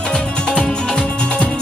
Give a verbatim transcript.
(no speech)